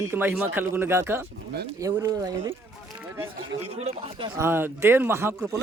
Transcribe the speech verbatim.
దీనికి మహిమ కలుగును గాక. ఎవరు ఇది దేవుని మహాకృపలు